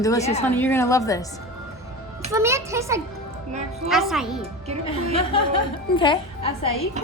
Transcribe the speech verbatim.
Delicious, yeah. Honey, you're gonna love this. For me, it tastes like acai. Okay. Acai.